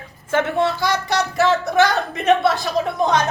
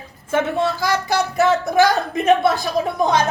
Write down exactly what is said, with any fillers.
Sabi ko nga, cut, cut, cut, run! Binabasya ko ng mga